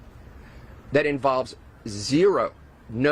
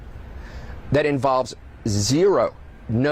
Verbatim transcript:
that involves zero, no